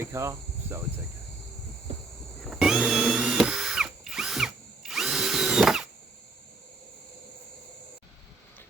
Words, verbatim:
car, so it's okay.